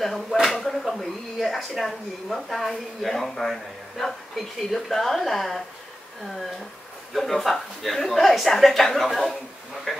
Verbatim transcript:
Hôm qua con có nói con bị accident gì ngón tay hay gì đó. Ngón tay này. Đó, thì, thì lúc đó là uh, lúc Niệm Phật. Dạ, trước đó hay sao đã chẳng lúc đó.